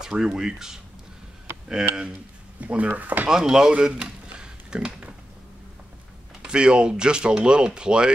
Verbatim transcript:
three weeks. And when they're unloaded, you can feel just a little play